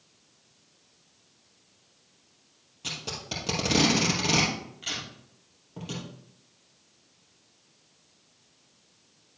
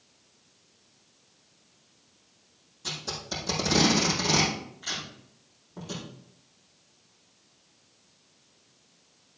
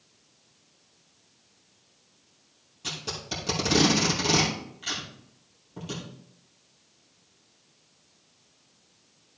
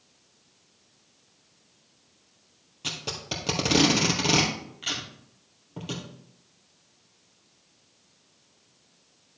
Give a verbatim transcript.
(no speech)